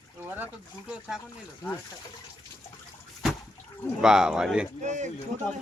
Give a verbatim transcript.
ওরা তো দুটো ছাগল নিল। বাবা রে।